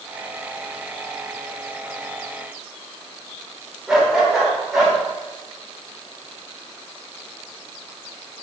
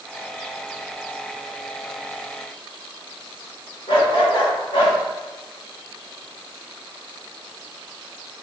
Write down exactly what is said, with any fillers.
(no speech)